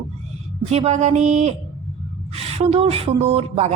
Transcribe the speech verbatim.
যে বাগানে সুন্দর সুন্দর বাগান